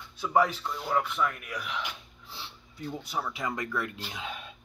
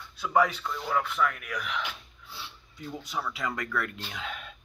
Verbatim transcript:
So basically what I'm saying is, if you want Summertown to be great again,